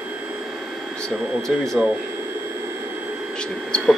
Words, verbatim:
So what we'll do is I'll actually let's put